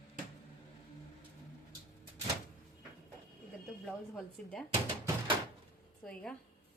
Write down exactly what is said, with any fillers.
ಇದರದ್ದು blouse ಹೊಲಿಸಿದ್ದೆ. So ಈಗ